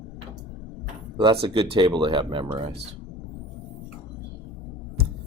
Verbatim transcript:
So that's a good table to have memorized.